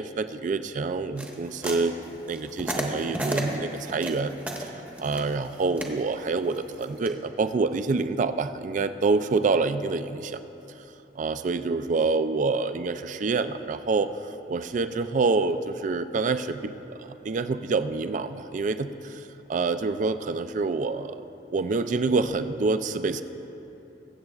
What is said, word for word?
在几个月前，我们公司那个进行了一轮那个裁员，啊，然后我还有我的团队，啊，包括我的一些领导吧，应该都受到了一定的影响，啊，所以就是说我应该是失业了。然后我失业之后，就是刚开始比应该说比较迷茫吧，因为他，呃，就是说可能是我我没有经历过很多次被